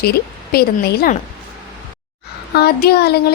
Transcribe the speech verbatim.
ശരി പെരുന്നയിലാണ്. ആദ്യകാലങ്ങളിൽ